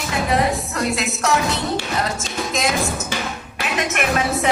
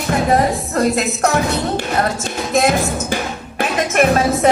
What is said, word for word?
Girls, who is escorting our chief guest and the chairman sir.